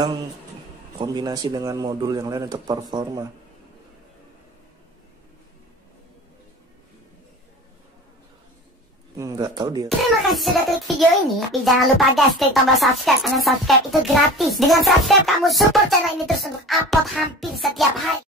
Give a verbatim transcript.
yang kombinasi dengan modul yang lain untuk performa. Nggak tahu dia. Terima kasih sudah klik video ini. Tapi jangan lupa guys, klik tombol subscribe. Karena subscribe itu gratis. Dengan subscribe kamu support channel ini terus untuk upload hampir setiap hari.